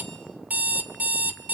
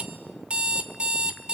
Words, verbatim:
(no speech)